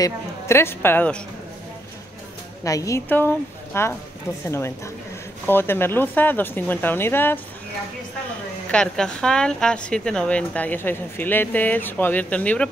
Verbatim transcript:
Eh, tres para dos. Gallito a doce noventa. Cogote merluza, dos cincuenta la unidad. Carcajal a siete noventa. Ya sabéis, en filetes o abierto el libro.